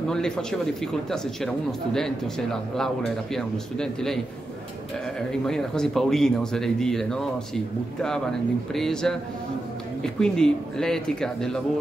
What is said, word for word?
Non le faceva difficoltà se c'era uno studente o se l'aula era piena di studenti, lei eh, in maniera quasi paolina, oserei dire, no? Si buttava nell'impresa, e quindi l'etica del lavoro